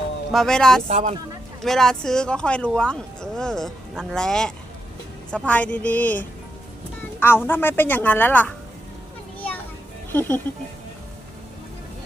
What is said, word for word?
มาเวลาเวลาซื้อก็ค่อยล้วงเออนั่นแหละสะพายดีๆเอาทำไมเป็นอย่างนั้นแล้วล่ะ